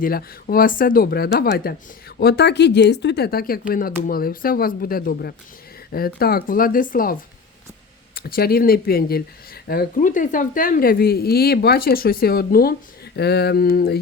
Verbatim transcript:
У вас все добре. Давайте. Отак і дійствуйте, так як ви надумали. Все у вас буде добре. Так, Владислав. Чарівний пенділь. Крутиться в темряві і бачить щось одно.